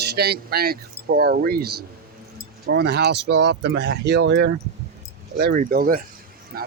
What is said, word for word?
stank bank for a reason. When the house fell off the hill here, they rebuilt it.